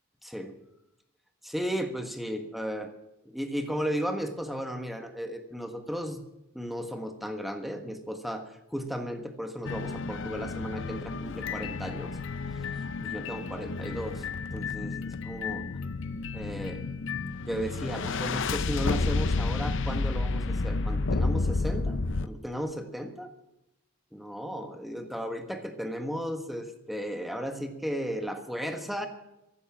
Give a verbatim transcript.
Sí. Sí, pues sí. eh, y, y como le digo a mi esposa, bueno, mira, eh, eh, nosotros no somos tan grandes. Mi esposa, justamente por eso nos vamos a Portugal la semana que entra, cumple cuarenta años y yo tengo cuarenta y dos. Entonces es como eh, que decía, bueno, es que si no lo hacemos ahora, ¿cuándo lo vamos a hacer? ¿Cuando tengamos sesenta? ¿Cuando tengamos setenta? No, yo- ahorita que tenemos, este, ahora sí que la fuerza.